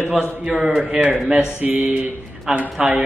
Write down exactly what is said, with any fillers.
It was your hair messy, I'm tired.